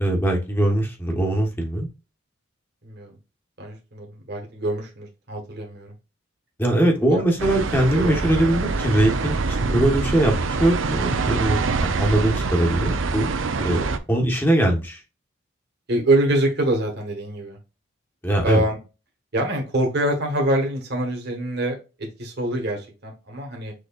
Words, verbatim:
Eee, belki görmüşsündür. O onun filmi. Bilmiyorum. Daha önce hiç duymadım. Belki de görmüşümdür. Tam hatırlayamıyorum. Ya, evet, o Ya mesela kendini meşhur edebilmek için, reyting için böyle bir şey yapmış ve, eee, anladığımız kadarıyla bu, eee, onun işine gelmiş. Eee, öyle gözüküyor da zaten dediğin gibi. Ya, evet. Emm, yani, korku yaratan haberlerin insanlar üzerinde etkisi oluyor gerçekten ama, hani